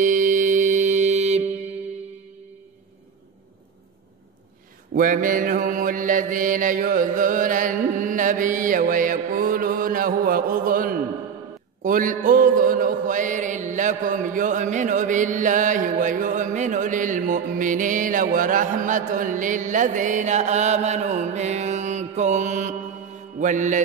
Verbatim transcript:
ومنهم الذين يؤذون النبي ويقولون هو أذن قل أذن خير لكم يؤمن بالله ويؤمن للمؤمنين ورحمة للذين آمنوا منكم والذين